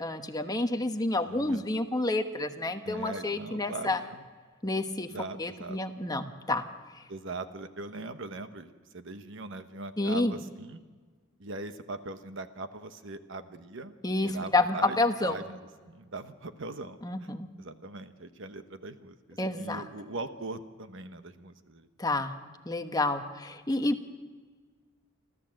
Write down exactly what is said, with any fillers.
antigamente, eles vinham alguns Olha. vinham com letras, né, então eu É, achei que não, claro. nessa nesse Exato, folheto exato. vinha não, tá. Exato, eu lembro, eu lembro, os CDs vinham, né, vinham a capa, Sim. assim, e aí esse papelzinho da capa você abria, Isso, virava virava um várias papelzão. páginas, assim, dava um papelzão. Uhum. Exatamente, aí tinha a letra das músicas e Exato. o o autor também, né, das músicas ali. Tá, legal. E e